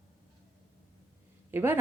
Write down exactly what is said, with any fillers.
এবার